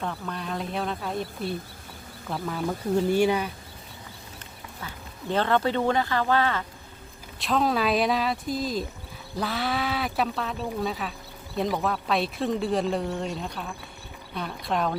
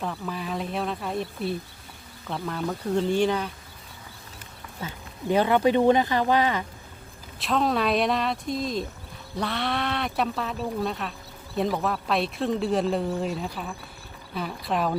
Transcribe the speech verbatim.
กลับมาแล้วนะคะ เอฟ ซี กลับมาเมื่อคืนนี้นะเดี๋ยวเราไปดูนะคะว่าช่องไหนนะที่ลาจำปาดงนะคะเห็นบอกว่าไปครึ่งเดือนเลยนะคะอ่าคราว